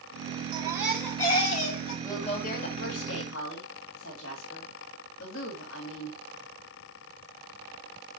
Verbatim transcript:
We'll go there the first day, Polly, said Jasper. The Louvre, I mean.